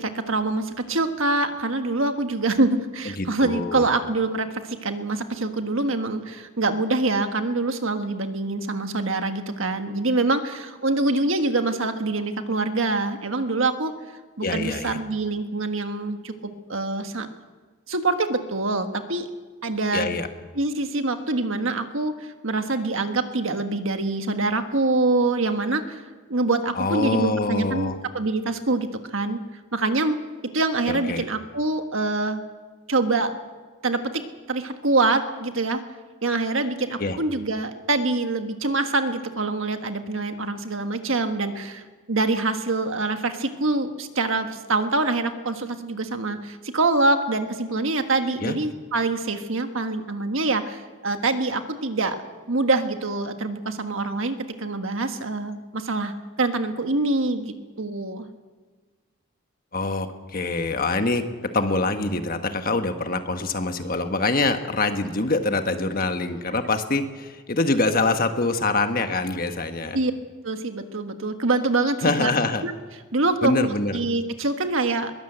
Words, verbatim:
Kayak ke trauma masa kecil, Kak, karena dulu aku juga Oh kalau gitu. di kalau aku dulu merefleksikan masa kecilku dulu memang nggak mudah ya, karena dulu selalu dibandingin sama saudara gitu kan. Jadi memang untuk ujungnya juga masalah ke dinamika keluarga. Emang dulu aku Iya bukan iya iya. besar di lingkungan yang cukup, eee, sa suportif betul, tapi Iya ada iya. sisi-sisi waktu di mana aku merasa dianggap tidak lebih dari saudaraku, yang mana ngebuat aku pun jadi mempertanyakan Oh. kapabilitasku gitu kan. Makanya itu yang Oke akhirnya bikin oke. aku, eee, coba tanda petik "terlihat kuat" gitu ya, yang akhirnya bikin aku pun Iya. juga tadi lebih cemasan gitu kalau ngelihat ada penilaian orang segala macam. Dan dari hasil, eee, refleksiku secara setahun-tahun akhirnya aku konsultasi juga sama psikolog dan kesimpulannya ya tadi, jadi Ya. paling safe-nya, paling amannya ya, eee, tadi aku tidak mudah gitu terbuka sama orang lain ketika ngebahas, eee, masalah kerentananku ini gitu. Oke, wah ini ketemu lagi nih ternyata Kakak udah pernah konsul sama psikolog, makanya rajin juga ternyata journaling karena pasti itu juga salah satu sarannya kan biasanya. Iya betul sih, betul betul. Kebantu banget sih, Kak, karena dulu waktu aku Bener masih bener. kecil kan kayak